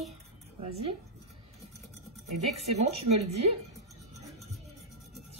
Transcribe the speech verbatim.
Vas-y. Et dès que c'est bon, tu me le dis.